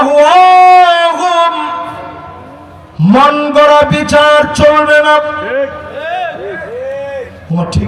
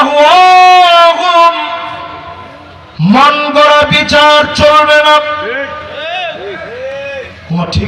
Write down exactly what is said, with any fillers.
মন গড়া বিচার চলবে না।